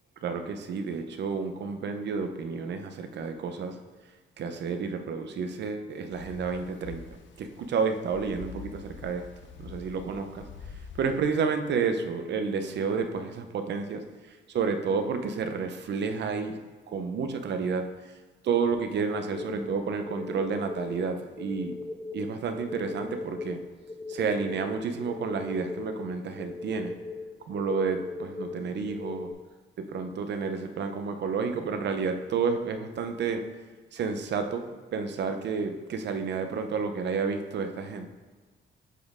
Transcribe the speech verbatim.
Claro que sí, de hecho un compendio de opiniones acerca de cosas que hacer y reproducirse es la Agenda dos mil treinta, que he escuchado y he estado leyendo un poquito acerca de esto, no sé si lo conozcas, pero es precisamente eso, el deseo de pues, esas potencias, sobre todo porque se refleja ahí con mucha claridad todo lo que quieren hacer, sobre todo con el control de natalidad, y, y es bastante interesante porque se alinea muchísimo con las ideas que me comentas él tiene, como lo de pues, no tener hijos, de pronto tener ese plan como ecológico, pero en realidad todo es, es bastante sensato pensar que, que se alinea de pronto a lo que él haya visto de esta gente.